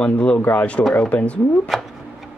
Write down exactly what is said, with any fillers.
When the little garage door opens, whoop,